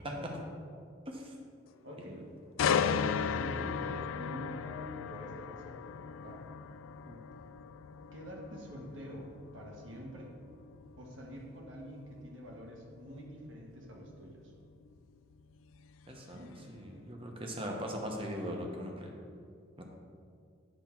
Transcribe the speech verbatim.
Quedarte soltero para siempre o salir con alguien que tiene valores muy diferentes a los tuyos. Esa, sí, yo creo que esa pasa más seguido de lo que uno cree.